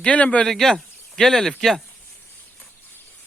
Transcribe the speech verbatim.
Gelin böyle gel. Gel Elif gel.